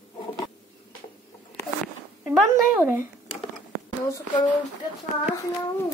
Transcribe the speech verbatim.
बंद नहीं हो रहे। दो सौ करोड़ रुपया सारा खिलाऊं।